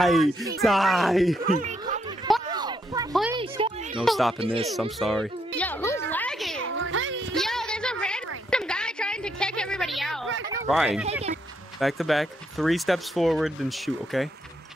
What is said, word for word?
Die! Please! No stopping this. I'm sorry. Yo, who's lagging? Yo, there's a random guy trying to kick everybody out. Trying. Back to back. Three steps forward, then shoot. Okay.